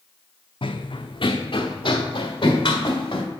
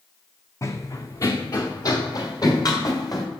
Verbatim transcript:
(no speech)